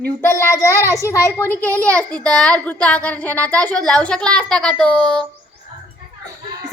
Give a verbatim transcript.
न्यूटनला जर अशी घाई कोणी केली असती तर गुरुत्वाकर्षणाचा शोध लावू शकला असता का तो?